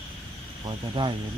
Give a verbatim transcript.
พอจะได้เห็น